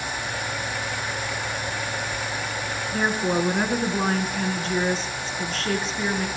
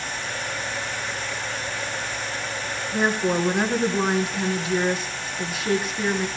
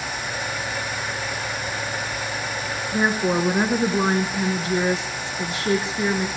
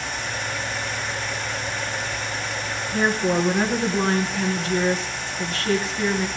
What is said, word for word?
Therefore, whenever the blind pen the Jurist of Shakespeare